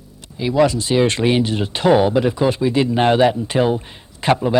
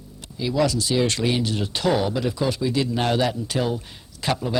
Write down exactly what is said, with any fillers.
He wasn't seriously injured at all, but of course we didn't know that until a couple of